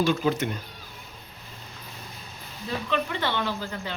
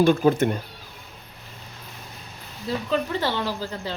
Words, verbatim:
ದುಡ್ಡು ಕೊಡ್ತೀನಿ ದುಡ್ಡು ಕೊಟ್ಬಿಟ್ಟು ತಗೊಂಡು ಹೋಗ್ಬೇಕಂತ